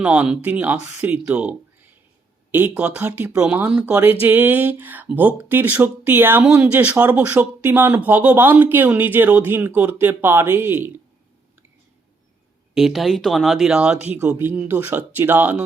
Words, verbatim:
নন, তিনি আশ্রিত। এই কথাটি প্রমাণ করে যে ভক্তির শক্তি এমন যে সর্বশক্তিমান ভগবানকেও নিজের অধীন করতে পারে। এটাই তো অনাদির আদি গোবিন্দ সচ্চিদানন্দ